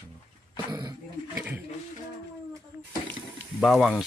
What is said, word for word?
Bawang